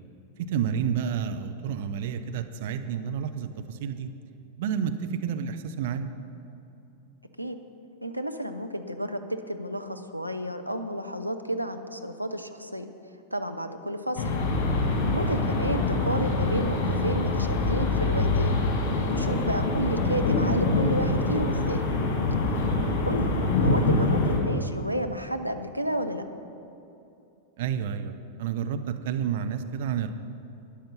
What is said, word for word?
في تمارين بقى أو طرق عملية كده تساعدني إن أنا ألاحظ التفاصيل دي بدل ما أكتفي كده بالإحساس العام؟ أكيد. أنت مثلا ممكن تجرب تكتب ملخص صغير أو ملاحظات كده عن التصرفات الشخصية، طبعا بعد كل فصل. وكمان اكتب برضه حلول المفروض عشان تقدر تراجع بسرعة وتلاقي الحل لكل مسألة. قولي كده، بتناقش هواية مع حد قبل كده ولا لأ؟ أيوه، أيوه، أنا جرّبت أتكلّم مع ناس كده عن